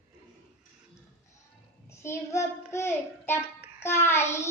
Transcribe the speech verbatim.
சிவப்பு தக்காளி